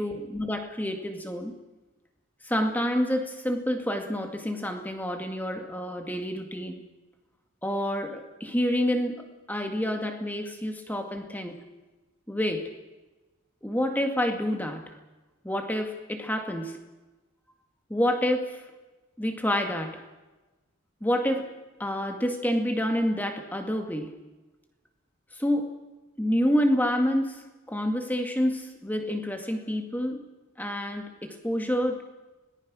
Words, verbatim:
to you know, that creative zone. Sometimes it's simple as noticing something odd in your uh, daily routine or hearing an idea that makes you stop and think, wait, what if I do that? What if it happens? What if we try that? What if uh, this can be done in that other way? So, new environments, conversations with interesting people, and exposure